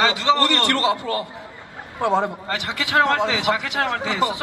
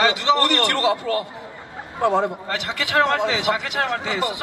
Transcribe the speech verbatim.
아, 누가 어디 뒤로 가, 앞으로 와. 빨리 말해봐. 아니, 자켓 촬영할 때, 자켓 촬영할 때.